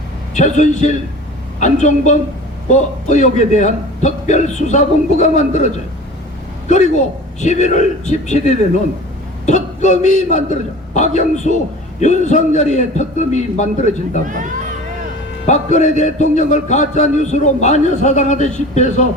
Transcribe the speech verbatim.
최순실, 안종범 뭐 의혹에 대한 특별수사본부가 만들어져요. 그리고 십일월 십칠일에는 특검이 만들어져. 박영수, 윤석열이의 특검이 만들어진단 말이에요. 박근혜 대통령을 가짜뉴스로 마녀사당하듯이 해서